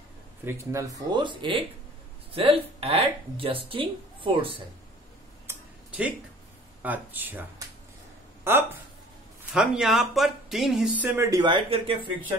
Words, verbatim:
Frictional force एक self adjusting force है। ठीक, अच्छा, अब हम यहां पर तीन हिस्से में डिवाइड करके फ्रिक्शन